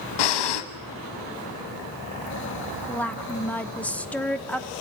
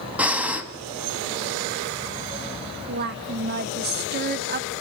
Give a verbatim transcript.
Black mud was stirred up